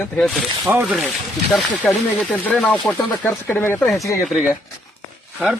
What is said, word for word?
ಅಂತ ಹೇಳ್ತೀರಿ. ಹೌದ್ರಿ, ಖರ್ಚು ಕಡಿಮೆ ಆಗೈತಿ ಅಂತ್ರಿ. ನಾವು ಕೊಟ್ಟಂತ ಖರ್ಚು ಕಡಿಮೆ ಆಗೈತ್ರಿ ಹೆಚ್ಚಿಗೆ ಆಗೈತ್ರಿ? ಈಗ ಖರ್ಚು